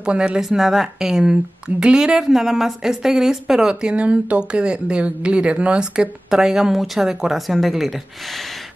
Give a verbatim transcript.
ponerles nada en glitter, nada más este gris, pero tiene un toque de, de glitter, no es que traiga mucha decoración de glitter.